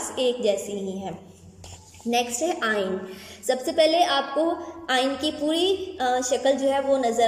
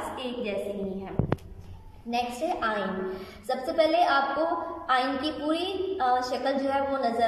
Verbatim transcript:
एक जैसी ही है। नेक्स्ट है आइन। सबसे पहले आपको आइन की पूरी शक्ल जो है वो नज़र